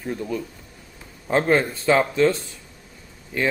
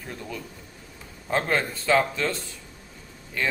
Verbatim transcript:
through the loop. I'm going to stop this.